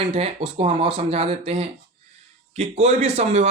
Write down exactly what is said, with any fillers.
है उसको हम और समझा देते हैं कि कोई भी समव्यवस्था